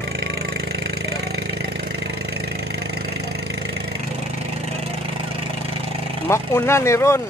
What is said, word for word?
Mauna ni ron.